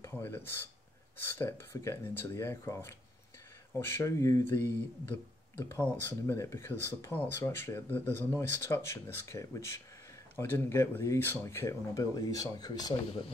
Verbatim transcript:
pilot's step for getting into the aircraft. I'll show you the, the, the parts in a minute, because the parts are actually, there's a nice touch in this kit which I didn't get with the Eastside kit when I built the Eastside Crusader, but